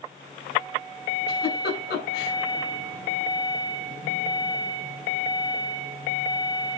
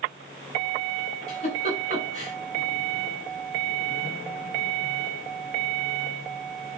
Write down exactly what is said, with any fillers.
(no speech)